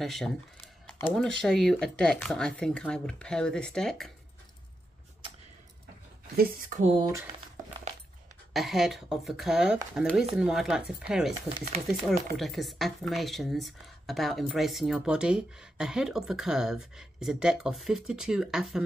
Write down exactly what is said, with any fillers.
session, I want to show you a deck that I think I would pair with this deck. This is called Ahead of the Curve, and the reason why I'd like to pair it is because, because this oracle deck is affirmations about embracing your body. Ahead of the Curve is a deck of fifty-two affirmations